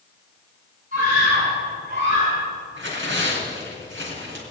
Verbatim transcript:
(no speech)